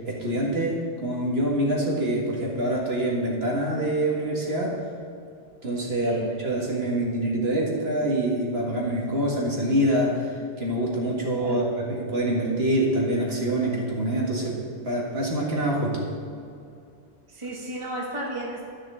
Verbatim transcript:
estudiantes, como yo en mi caso, que por ejemplo ahora estoy en ventana de universidad, entonces aprovecho de hacerme mi dinerito extra y, y para pagarme mis cosas, mi salida, que me gusta mucho eh, poder invertir, también acciones, criptomonedas, entonces para, para eso más que nada justo. Sí, sí, no, está bien.